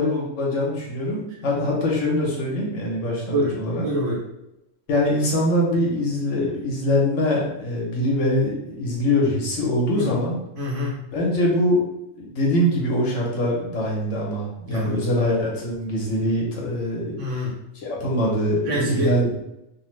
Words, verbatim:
olacağını düşünüyorum. Hat- Hatta şöyle söyleyeyim, yani başlangıç Buyurun. olarak. Buyurun hocam. Yani insanda bir izle- izlenme, e, biri beni izliyor hissi olduğu zaman Hı hı. bence bu, dediğim gibi o şartlar dahilinde, ama yani Evet. özel hayatın gizliliği ta- e, Hı. şey yapılmadığı, Prensibin. ihlal